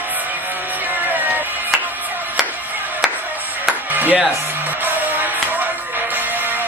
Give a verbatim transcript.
Yes.